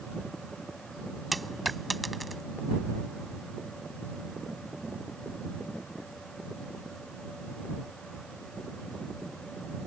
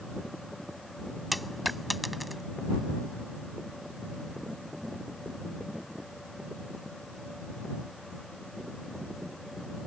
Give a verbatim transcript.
(no speech)